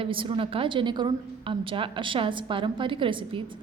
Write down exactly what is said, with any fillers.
विसरू नका, जेणेकरून आमच्या अशाच पारंपरिक रेसिपीज